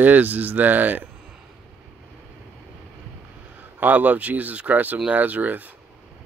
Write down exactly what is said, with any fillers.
is is that I love Jesus Christ of Nazareth.